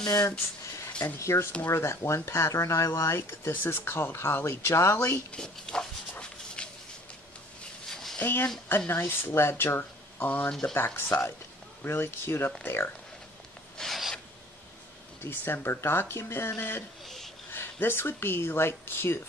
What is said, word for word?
mints. And here's more of that one pattern I like. This is called Holly Jolly. And a nice ledger on the back side. Really cute up there. December documented. This would be like cute